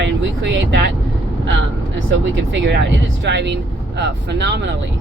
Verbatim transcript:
and recreate that um, and so we can figure it out. It is driving uh, phenomenally.